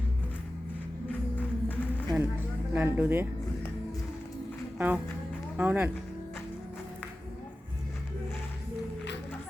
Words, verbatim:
นั่นนั่นดูดิเอาเอานั่น